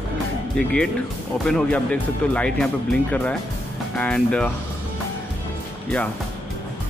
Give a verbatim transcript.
ये gate open हो गया, आप देख सकते हो लाइट यहाँ पे ब्लिंक कर रहा है। एंड या